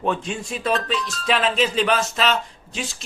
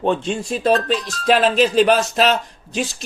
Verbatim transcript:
वो जिनसी तौर पे स्टाइल अंगेज लिबास था जिसकी